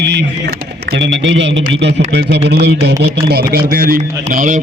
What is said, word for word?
ਜੀ ਸਾਡਾ ਨੰਗਲ ਵਿਆਸ ਦਾ ਮੌਜੂਦਾ ਸਰਪੰਚ ਸਾਹਿਬ ਉਹਨਾਂ ਦਾ ਵੀ ਬਹੁਤ ਬਹੁਤ ਧੰਨਵਾਦ ਕਰਦੇ ਆ ਜੀ ਨਾਲ